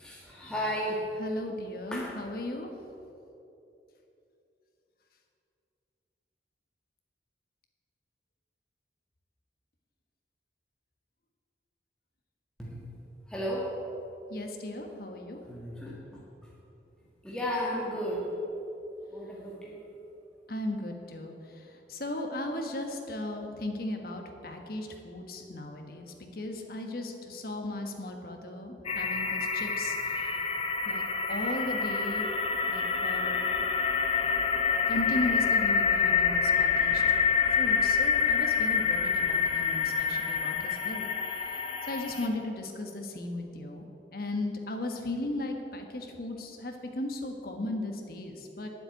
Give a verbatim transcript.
Hi. Hello, dear. How are you? Hello. Yes, dear. How are you? Yeah, I'm good. What about you? I'm good too. So, I was just uh, thinking about packaged foods nowadays because I just saw my small brother having these chips like all the day, like for continuously he would be having this packaged food. So, I was very worried about him and especially about his health. So I just wanted to discuss the same with you. And I was feeling like packaged foods have become so common these days, but